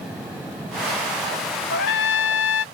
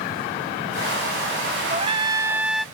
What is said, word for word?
(no speech)